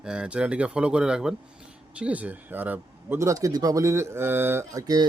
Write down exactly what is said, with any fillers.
চ্যানেলটিকে ফলো করে রাখবেন, ঠিক আছে। আর বন্ধুরা আজকে দীপাবলির আগে